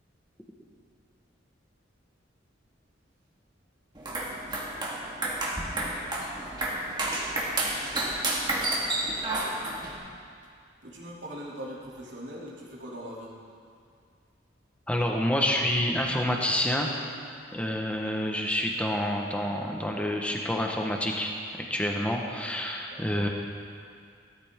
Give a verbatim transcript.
Peux-tu me parler de ta vie professionnelle? Tu fais quoi dans la vie? Alors moi je suis informaticien, euh, je suis dans, dans, dans le support informatique actuellement. Euh,